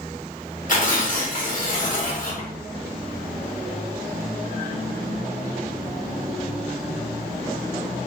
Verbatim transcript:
(no speech)